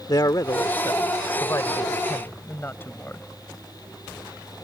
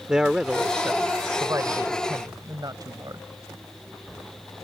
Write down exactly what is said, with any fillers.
They are readily accepted, provided they be tender and not too hard.